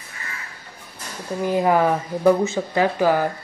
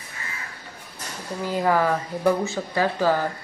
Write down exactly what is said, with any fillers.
तुम्ही हा हे बघू शकता